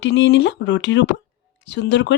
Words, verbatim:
রুটি নিয়ে নিলাম। রুটির উপর সুন্দর করে